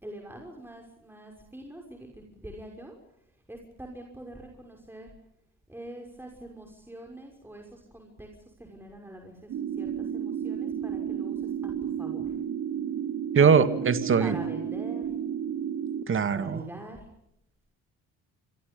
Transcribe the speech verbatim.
elevados, más, más finos, diría yo, es también poder reconocer esas emociones o esos contextos que generan a la vez ciertas emociones para que lo uses a tu favor. Yo estoy... Para vender, claro. Para ligar.